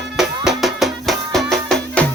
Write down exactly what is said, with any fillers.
(no speech)